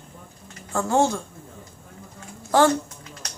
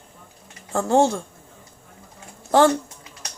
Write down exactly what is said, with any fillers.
Lan ne oldu? Lan